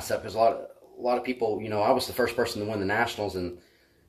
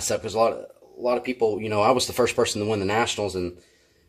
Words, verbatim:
Because a lot of, a lot of people, you know, I was the first person to win the Nationals, and